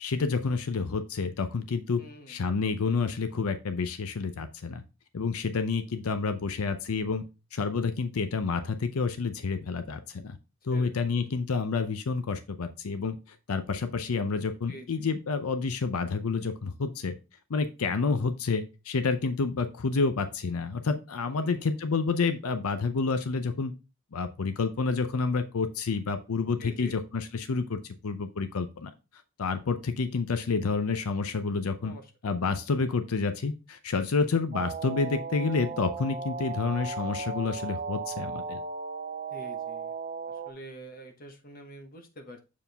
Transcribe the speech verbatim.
সেটা যখন আসলে হচ্ছে তখন কিন্তু হুম, হুম। সামনে এগোনো আসলে খুব একটা বেশি আসলে যাচ্ছে না। এবং সেটা নিয়ে কিন্তু আমরা বসে আছি এবং সর্বদা কিন্তু এটা মাথা থেকেও আসলে ঝেড়ে ফেলা যাচ্ছে না। তো ছেড়ে এটা ফেলা নিয়ে যাচ্ছে কিন্তু না। আমরা ভীষণ কষ্ট পাচ্ছি এবং তার পাশাপাশি আমরা যখন জি, এই জি। যে আ অদৃশ্য বাধাগুলো যখন হচ্ছে, মানে কেন হচ্ছে সেটার কিন্তু বা খুঁজেও পাচ্ছি না। অর্থাৎ হুম, আমাদের ক্ষেত্রে বলব যে আ বাধাগুলো আসলে যখন আ পরিকল্পনা যখন আমরা করছি বা পূর্ব জি, জি। থেকেই যখন আসলে শুরু করছি পূর্ব পরিকল্পনা, তারপর থেকেই কিন্তু আসলে এ ধরনের সমস্যাগুলো যখন সমস্যা। আ বাস্তবে করতে যাচ্ছি, সচরাচর বাস্তবে দেখতে গেলে তখনই কিন্তু এই ধরনের সমস্যাগুলো আসলে হচ্ছে আমাদের। জি, জি। আসলে এটা শুনে আমি বুঝতে পারছি।